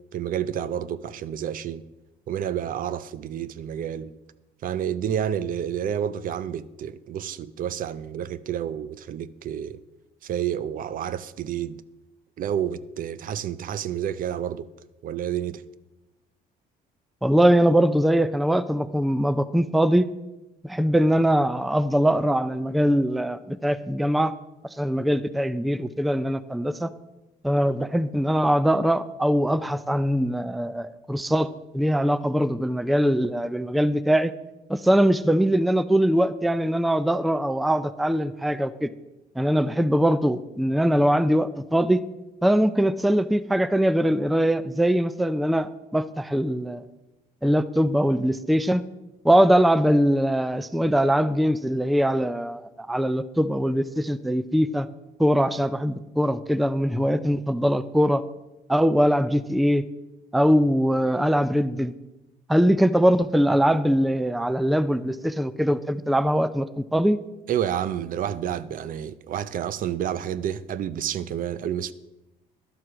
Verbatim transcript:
في المجال بتاعي برضك عشان مزهقش، ومنها بقى اعرف جديد في المجال. فيعني الدنيا يعني ال- القرايه برضك يا عم بتبص بتوسع من مداركك كده، وبتخليك فايق وع- وعارف جديد. لا وبتحسن تحسن مزاجك يعني برضك، ولا إيه دنيتك؟ والله انا برضو زيك، انا وقت ما بكون ما بكون فاضي بحب ان انا افضل اقرا عن المجال بتاعي في الجامعه، عشان المجال بتاعي كبير وكده ان انا في هندسه. فبحب ان انا اقعد اقرا او ابحث عن آه، كورسات ليها علاقه برضو بالمجال بالمجال بتاعي. بس انا مش بميل ان انا طول الوقت يعني ان انا اقعد اقرا او اقعد اتعلم حاجه وكده. يعني انا بحب برضو ان انا لو عندي وقت فاضي فانا ممكن اتسلى فيه في حاجه تانية غير القرايه، زي مثلا ان انا بفتح اللابتوب او البلاي ستيشن واقعد العب ال- اسمه ايه ده، العاب جيمز اللي هي على على اللابتوب او البلاي ستيشن، زي فيفا كوره عشان بحب الكوره وكده، ومن هواياتي المفضله الكوره. او العب جي تي اي، او العب ريد ديد. هل ليك انت برضه في الالعاب اللي على اللاب والبلاي ستيشن وكده وبتحب تلعبها وقت ما تكون فاضي؟ ايوه يا عم، ده الواحد بيلعب يعني، واحد كان اصلا بيلعب الحاجات دي قبل البلاي ستيشن كمان، قبل ما